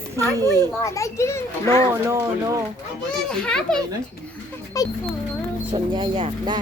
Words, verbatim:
Sparkly one. I didn't. No, no, no. I didn't have it. I ส่วนยายอยากได้